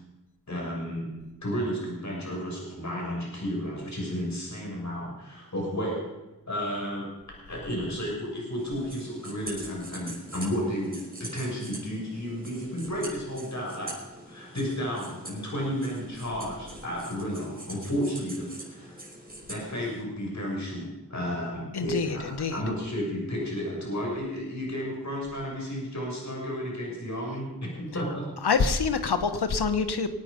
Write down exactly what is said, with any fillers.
um, gorillas can bench over sort of nine hundred kilograms, which is an insane amount of weight. Um, you know, so if we're, if we're talking sort of gorillas and, and, and what they would potentially do to human beings, if we break this whole down, like this down, and twenty men charged at a gorilla, unfortunately, the, their fate would be very short. Um, indeed, it, indeed. I'm not sure if you pictured it at all. Are you a Game of Thrones fan? Have you seen Jon Snow going against the army? I've seen a couple clips on YouTube.